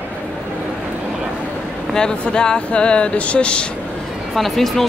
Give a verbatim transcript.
We hebben vandaag uh, de zus van een vriend van ons